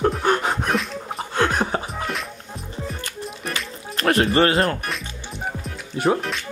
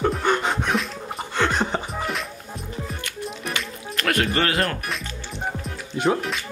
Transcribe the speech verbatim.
Ouais, c'est good ça. You sure?